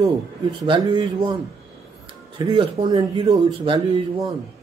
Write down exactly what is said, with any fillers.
its value is one. three exponent zero, its value is one.